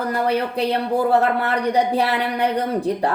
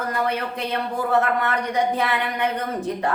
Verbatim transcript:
യും പൂർവകർമാർജിത ധ്യാനം നൽകും ചിത്ത